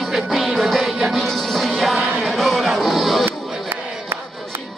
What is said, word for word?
Peppino degli amici siciliani, allora uno, due, tre, quattro, cinque.